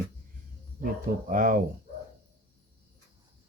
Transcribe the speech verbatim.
YouTube เอา